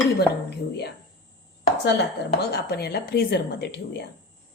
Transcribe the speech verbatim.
बनवून घेऊया. चला तर मग आपण याला फ्रीझरमध्ये ठेवूया.